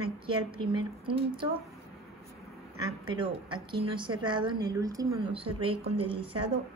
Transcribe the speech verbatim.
aquí al primer punto. Ah, pero aquí no he cerrado, en el último no cerré con deslizado,